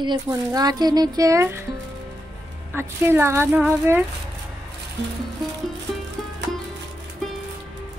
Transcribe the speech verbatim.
দেখুন গাছ এনেছে, আজকে লাগানো হবে।